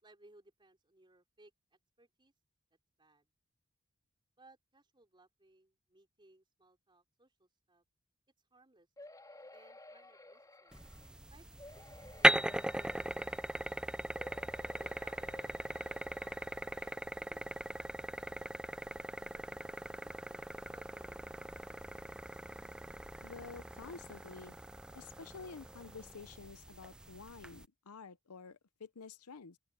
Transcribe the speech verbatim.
livelihood depends on your fake expertise, that's bad. But casual bluffing, meetings, small talk, social stuff, it's harmless and kind of risky. Life Well, constantly, especially in conversations about wine, art, or fitness trends.